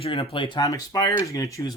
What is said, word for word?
you're going to play time expires. You're going to choose